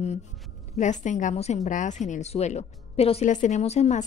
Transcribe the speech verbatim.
las tengamos sembradas en el suelo. Pero si las tenemos